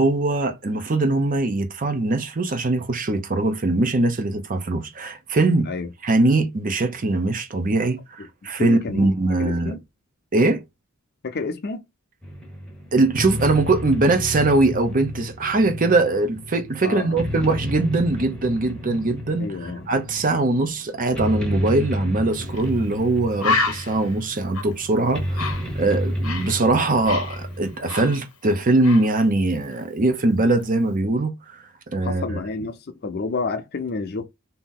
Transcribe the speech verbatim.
هو المفروض ان هم يدفعوا للناس فلوس عشان يخشوا يتفرجوا الفيلم، مش الناس اللي تدفع فلوس. فيلم ايوه. هنيء بشكل مش طبيعي. الفيلم كان ايه؟ فيلم فاكر اسمه؟ آه، ايه. فاكر اسمه؟ ال- شوف انا ممكن بنات ثانوي او بنت س- حاجه كده. الف- اه الفكره ان هو اه. فيلم وحش جدا جدا جدا جدا. ايوه اه. قعدت ساعه ونص قاعد على الموبايل عمال اسكرول، اللي هو يا رب الساعه ونص يعدوا بسرعه. آه، بصراحه اتقفلت فيلم يعني آه، يقفل بلد زي ما بيقولوا. حصل آه، معايا نفس التجربة. عارف فيلم جو؟